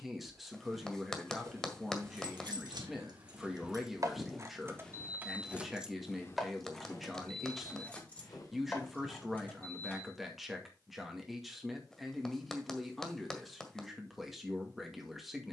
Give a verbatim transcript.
case, supposing you had adopted the form J. Henry Smith for your regular signature, and the check is made payable to John H. Smith, you should first write on the back of that check John H. Smith, and immediately under this you should place your regular signature.